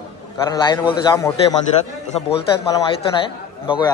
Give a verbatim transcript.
कारण लाईन बोलते जाम मोठे आहे मंदिरात, तसं बोलतायत मला माहित नाही, बघूया.